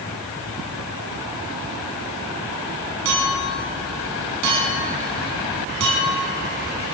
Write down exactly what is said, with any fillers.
(no speech)